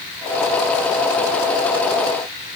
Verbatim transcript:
(no speech)